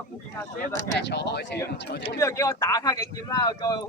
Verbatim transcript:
即係坐海前坐住。邊度叫我打卡景點啦？我